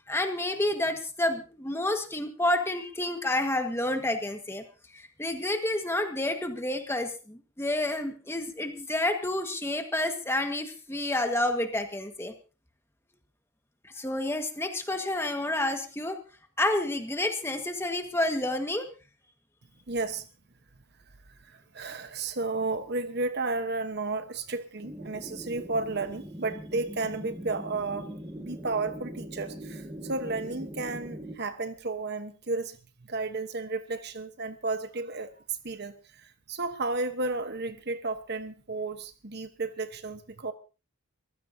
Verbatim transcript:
And maybe that's the most important thing I have learned, I can say. Regret is not there to break us. There is it's there to shape us, and if we allow it, I can say. So yes, next question I want to ask you: are regrets necessary for learning? Yes. So regret are not strictly necessary for learning, but they can be po- uh, be powerful teachers. So learning can happen through and curiosity, guidance, and reflections and positive uh, experience. So, however, regret often force deep reflections because